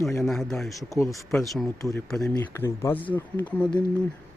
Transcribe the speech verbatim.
Ну, я нагадаю, що Колос в першому турі переміг Кривбас з рахунком один нуль.